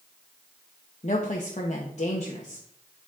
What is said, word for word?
No place for men, dangerous.